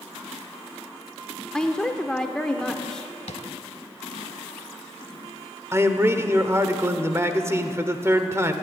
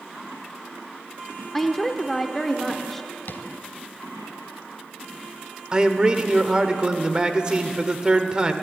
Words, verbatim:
I enjoyed the ride very much. I am reading your article in the magazine for the third time.